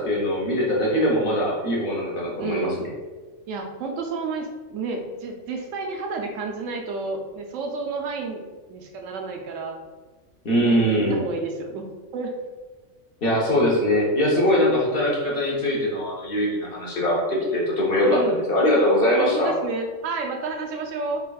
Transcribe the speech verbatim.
っていうのを見れただけでもまだいい方なのかなと思いますね。いや、本当そう思います。ね、じ、実際に肌で感じないと、ね、想像の範囲にしかならないから、う行った方がいいん。ですよ。いや、そうですね。いや、すごいなんか働き方についての有意義な話ができてとても良かったです。うん。ありがとうございまし本当ですた。ね。はい、また話しましょう。